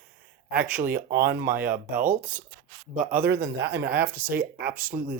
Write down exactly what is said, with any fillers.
actually on my uh, belt. But other than that, I mean, I have to say, absolutely